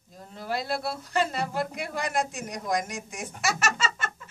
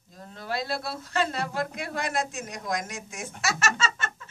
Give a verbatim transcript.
Yo no bailo con Juana porque Juana tiene juanetes.